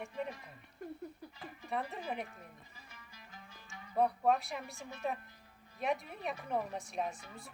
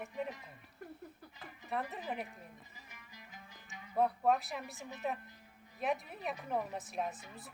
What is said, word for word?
Ekmerim tabii. Tandır yönetmeni. Bak bu akşam bizim burada ya düğün yakın olması lazım. Müzik